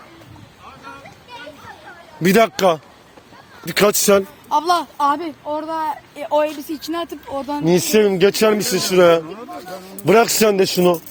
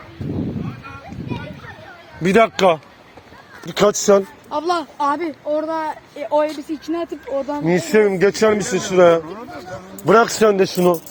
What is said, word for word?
Bir dakika. Dikkat sen. Abla abi orada e, o elbise içine atıp oradan... Nisan geçer misin şuraya? Bırak sen de şunu.